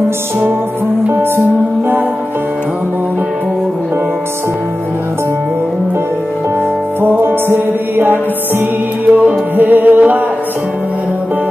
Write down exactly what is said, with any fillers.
Baby, I can see your headlights.